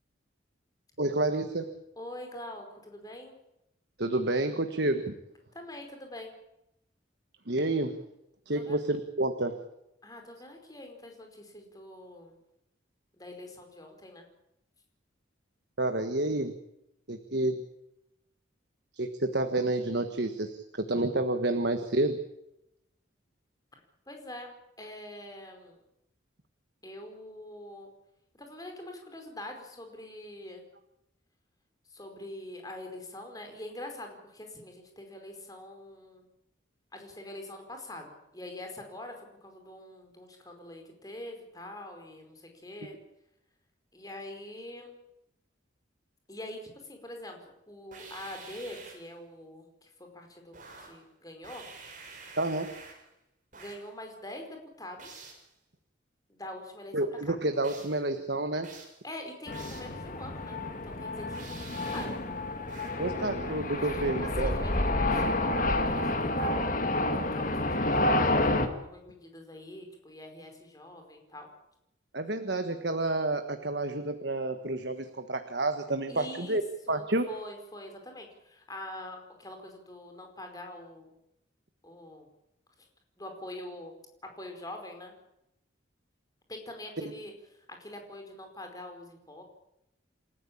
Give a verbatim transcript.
Oi, Clarissa. Oi, Glauco, tudo bem? Tudo bem contigo? Também, tudo bem. E aí, o que Tô que vendo. você me conta? Ah, tô vendo aqui ainda as notícias do da eleição de ontem, né? Cara, e aí? O que que, que que você tá vendo aí de notícias? Que eu também tava vendo mais cedo. Pois é, é, eu eu tava vendo aqui umas curiosidades sobre sobre a eleição, né? E é engraçado porque assim, a gente teve eleição a gente teve eleição no passado. E aí essa agora foi por causa de um, de um escândalo aí que teve e tal, e não sei o quê. E aí E aí, tipo assim, por exemplo, o A A D, que é o que foi o partido que ganhou, Aham. ganhou mais dez deputados da última eleição pra cá. Porque da última eleição, né? É, e tem isso menos de um ano, né? Então quer dizer que eles não mudaram. Você achou do governo Assim, dela? eles não mudaram, eles tentaram, tentaram diminuir algumas medidas aí, tipo I R S jovem e tal. É verdade, aquela, aquela ajuda para os jovens comprar casa também partiu dele. Isso, Partiu? foi, foi, exatamente. A, aquela coisa do não pagar o, o do apoio, apoio jovem, né? Tem também aquele, aquele apoio de não pagar os impostos.